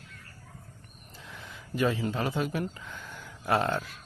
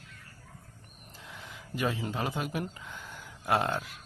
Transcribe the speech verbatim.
জয় হিন্দ, ভালো থাকবেন। আর